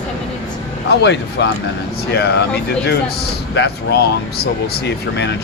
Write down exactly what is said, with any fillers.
ten minutes? I'll wait to five minutes, yeah. I mean, to do, that's wrong, so we'll see if your manager